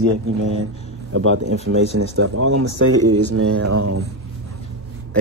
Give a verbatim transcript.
Yeah, man, about the information and stuff. All I'm gonna say is, man, um,